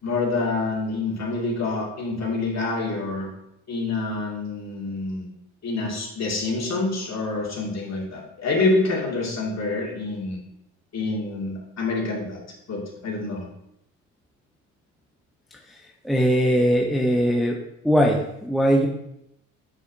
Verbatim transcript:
more than in Family Guy, in Family Guy or in an in a s- The Simpsons or something like that. I maybe can understand better in in American Dad, but I don't know. Uh, uh, why? Why?